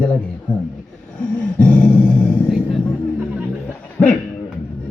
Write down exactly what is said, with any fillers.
লাগে